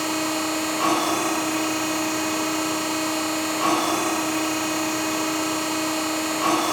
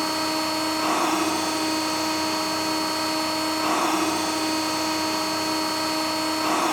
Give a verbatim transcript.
(no speech)